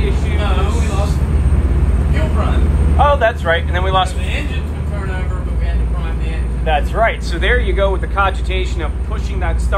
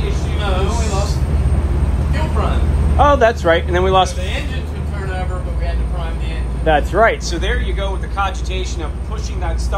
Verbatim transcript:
issue, no, we lost fuel prime. Oh, that's right. And then we lost... So the engine could turn over, but we had to prime the engine. That's right. So there you go with the cogitation of pushing that start.